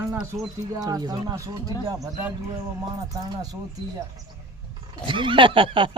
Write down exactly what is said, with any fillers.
તારના સો થઈ ગયા તારના સો થઈ ગયા બધા જુએ એવો માણસ તારના સો થઈ ગયા